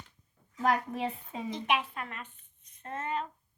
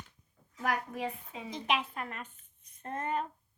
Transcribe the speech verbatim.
Bak bu yaz senin. İstersen asıl.